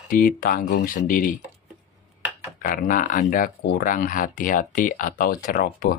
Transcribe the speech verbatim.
ditanggung sendiri karena Anda kurang hati-hati atau ceroboh.